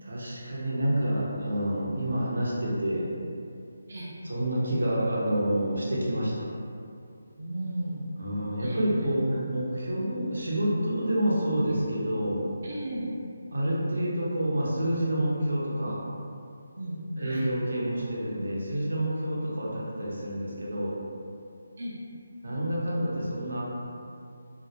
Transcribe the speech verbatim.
確かになんか、あの、今話してて、ええ。そんな気が、あの、してきました。うーん。ああ、やっぱりこう、目標仕事でもそうですけど、ええ。ある程度こう、ま、数字の目標とか、うん、営はい。業系もしてるんで、数字の目標とかは立てたりするんですけど、ええ。なんだかんだってそんな